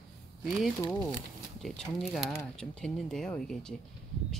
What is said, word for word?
위에도 이제 정리가 좀 됐는데요. 이게 이제